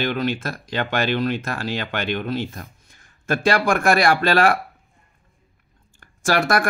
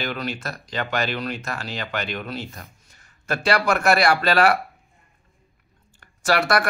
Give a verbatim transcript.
पायरीवरून इथं, या पायरीवरून इथं आणि या पायरीवरून इथं. तर त्या प्रकारे आपल्याला चढता